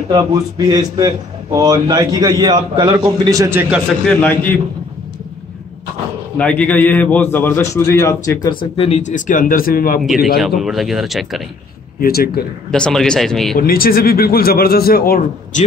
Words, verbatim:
Ultra boost भी है इस पे। और नाइकी का ये आप कलर कॉम्बिनेशन चेक कर सकते हैं। नाइकी नाइकी का ये है, बहुत जबरदस्त शूज है, ये आप चेक कर सकते हैं। नीचे इसके अंदर से भी मैं आपको दिखा दूं, चेक करें, ये चेक करें दस नंबर के साइज में ये, और नीचे से भी बिल्कुल जबरदस्त है। और